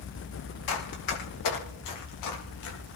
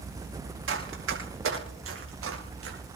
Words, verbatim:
(no speech)